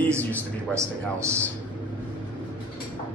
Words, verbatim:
These used to be Westinghouse.